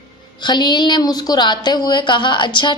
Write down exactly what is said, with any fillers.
खलील ने मुस्कुराते हुए कहा, अच्छा